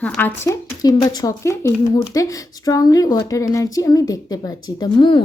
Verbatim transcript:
আছে কিংবা ছকে এই মুহূর্তে স্ট্রংলি ওয়াটার এনার্জি আমি দেখতে পাচ্ছি। The moon